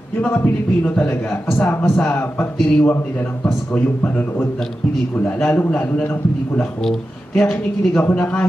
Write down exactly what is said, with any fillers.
Yung mga Pilipino talaga, kasama sa pagdiriwang nila ng Pasko, yung panonood ng pelikula, lalong-lalo na ng pelikula ko. Kaya kinikilig ako na kahit